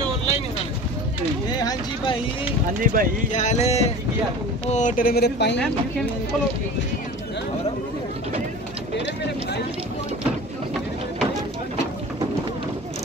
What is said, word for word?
हाँ जी भाई, हाँ जी भाई, क्या हाल है? ओ तेरे मेरे भाई, तेरे मेरे भाई।